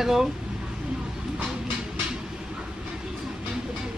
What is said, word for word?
Go.